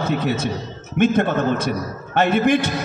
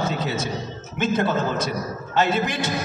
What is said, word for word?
শিখিয়েছে, মিথ্যে কথা বলছেন। I repeat,